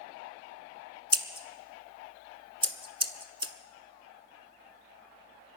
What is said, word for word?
(no speech)